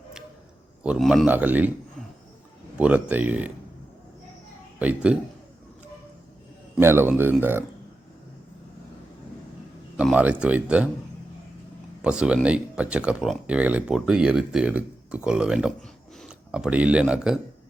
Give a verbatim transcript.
ஒரு மண் அகலில் பூரத்தை வைத்து மேலே வந்து இந்த நம்ம அரைத்து வைத்த பசுவெண்ணெய், பச்சை கற்பூரம் இவைகளை போட்டு எரித்து எடுத்து கொள்ள வேண்டும். அப்படி இல்லைனாக்க